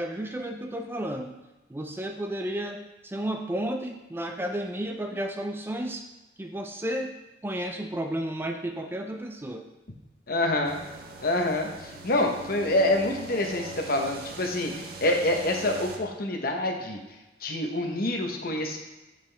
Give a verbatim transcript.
Justamente o que eu estou falando. Você poderia ser uma ponte na academia para criar soluções que você conhece o problema mais do que qualquer outra pessoa. Aham, aham. Não, foi, é, é muito interessante o que você está falando. Tipo assim, é, é essa oportunidade de unir os conhecimentos.